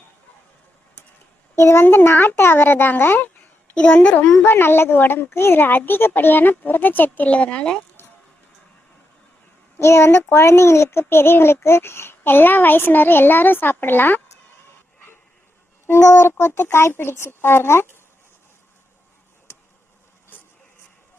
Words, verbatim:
இது வந்து நாட்டு அவரை தாங்க. இது வந்து ரொம்ப நல்லது உடம்புக்கு. இதில் அதிகப்படியான புரதச்சத்து உள்ளதுனால இதை வந்து குழந்தைங்களுக்கு, பெரியவங்களுக்கு, எல்லா வயசுனரும் எல்லாரும் சாப்பிடலாம். இங்கே ஒரு கொத்து காய் பிடிச்சி பாருங்க.